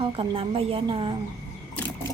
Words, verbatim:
เข้ากับน้ำใบยะนาง